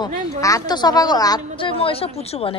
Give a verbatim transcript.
हात त सफा हात चाहिँ म यसो पुछु भने